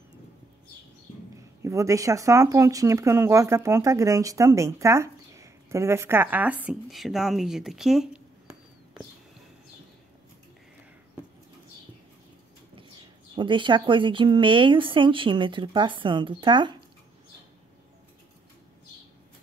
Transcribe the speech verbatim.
E vou deixar só uma pontinha, porque eu não gosto da ponta grande também, tá? Então, ele vai ficar assim. Deixa eu dar uma medida aqui. Vou deixar coisa de meio centímetro passando, tá?